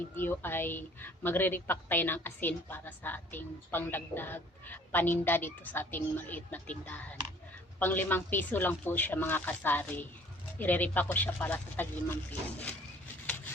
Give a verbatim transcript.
video ay magre-repack tayo ng asin para sa ating pangdagdag paninda dito sa ating maliit na tindahan. Pang limang piso lang po siya mga kasari. Ire-repack ko siya para sa tag limang piso.